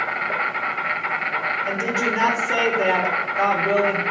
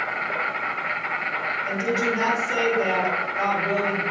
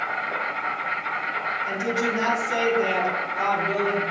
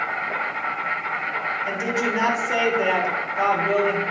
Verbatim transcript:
And did you not say that, God willing,